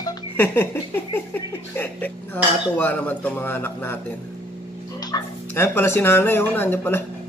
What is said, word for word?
Nakakatuwa naman itong mga anak natin. Ayan pala si nanay, oh, nandiyan pala.